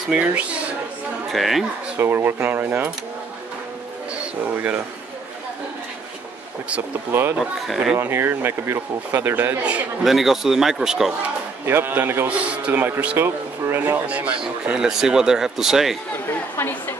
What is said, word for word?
Smears. Okay. So we're working on right now. So we gotta mix up the blood, okay. Put it on here, and make a beautiful feathered edge. Then it goes to the microscope. Yep. Then it goes to the microscope for analysis. Okay. Let's see what they have to say.